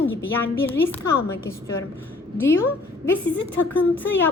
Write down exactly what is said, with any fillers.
gibi, yani bir risk almak istiyorum diyor ve sizi takıntı yap